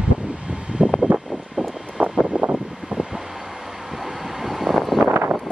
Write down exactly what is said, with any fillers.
(no speech)